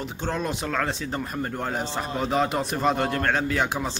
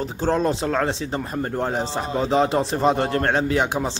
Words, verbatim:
اذكروا الله صلى الله على سيدنا محمد وعلى اله وصحبه وذاته وصفاته وجميع الانبياء كما